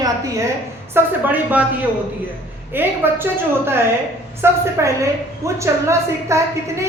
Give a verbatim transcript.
आती है, सबसे बड़ी बात ये होती है, एक बच्चा जो होता है सबसे पहले वो चलना सीखता है कितने